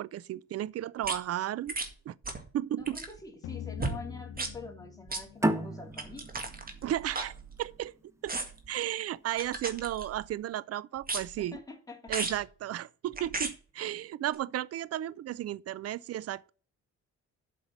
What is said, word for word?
porque si tienes que ir a trabajar. No, creo que sí, sí dice no bañarte, pero no dice nada que no vamos al bañito. Ahí haciendo, haciendo la trampa, pues sí, exacto. No, pues creo que yo también, porque sin internet, sí, exacto.